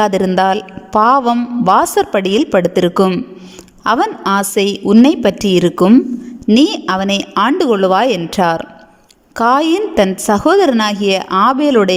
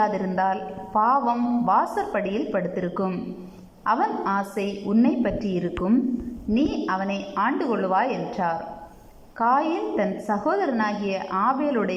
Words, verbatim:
இருந்தால் பாவம் வாசற்படியில் படுத்திருக்கும். அவன் ஆசை உன்னை பற்றியிருக்கும், நீ அவனை ஆண்டு கொள்ளுவாய் என்றார். காயின் தன் சகோதரனாகிய ஆபேலுடைய